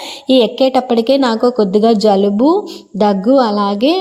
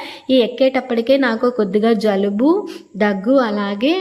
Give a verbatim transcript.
ఈ ఎక్కేటప్పటికే నాకు కొద్దిగా జలుబు దగ్గు అలాగే